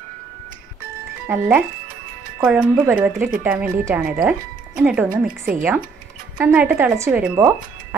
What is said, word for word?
നല്ല കുഴമ്പ് പരുവത്തിൽ കിട്ടാൻ വേണ്ടിയിട്ടാണിത്. എന്നിട്ടൊന്ന് മിക്സ് ചെയ്യാം. നന്നായിട്ട് തിളച്ച് വരുമ്പോൾ